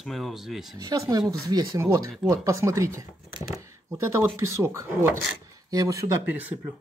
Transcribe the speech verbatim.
Мы его взвесим. Сейчас мы его взвесим. Вот, вот, посмотрите. Вот это вот песок. Вот. Я его сюда пересыплю.